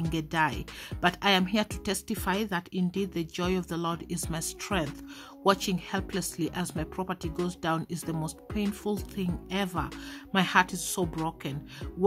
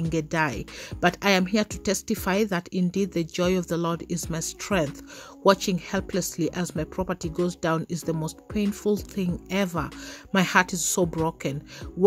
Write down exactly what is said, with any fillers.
die. But I am here to testify that indeed the joy of the Lord is my strength. Watching helplessly as my property goes down is the most painful thing ever. My heart is so broken.